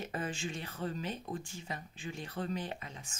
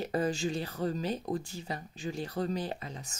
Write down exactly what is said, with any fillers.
euh, je les remets au divin, je les remets à la source.